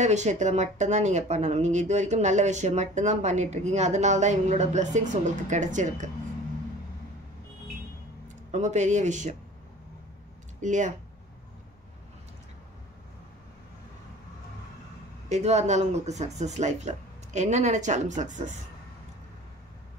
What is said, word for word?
விஷயத்தில் மட்டும்தான் நீங்கள் பண்ணணும். நீங்கள் இது வரைக்கும் நல்ல விஷயம் மட்டும்தான் பண்ணிகிட்ருக்கீங்க. அதனால தான் இவங்களோட பிளெஸ்ஸிங்ஸ் உங்களுக்கு கிடச்சிருக்கு. ரொம்ப பெரிய விஷயம் இல்லையா? எதுவாக இருந்தாலும் உங்களுக்கு சக்ஸஸ் லைஃப்பில். என்ன நினச்சாலும் சக்ஸஸ்.